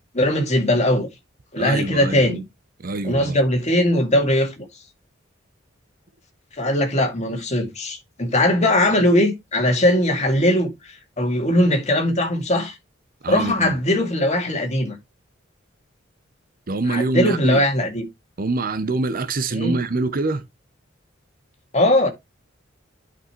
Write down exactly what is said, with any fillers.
بيراميدز يبقى الاول والاهلي ايوه، كده ايوه، تاني، ايوه، وناقص جولتين والدوري يخلص. فقال لك لا ما نخصمش. انت عارف بقى عملوا ايه علشان يحللوا او يقولوا ان الكلام بتاعهم صح؟ راحوا عملوا ايه؟ عدلوا في اللوائح القديمه. ده هم ليهم عدلوا في يعني؟ اللوائح القديمه. هم عندهم الاكسس ان هم مم. يعملوا كده؟ اه